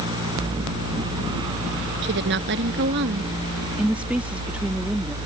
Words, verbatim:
She did not let him go on. In the spaces between the windows,